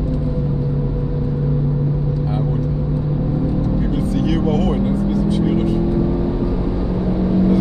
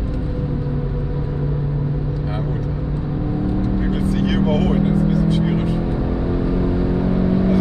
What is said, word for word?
Ja gut. Wie willst du hier überholen? Das ist ein bisschen schwierig.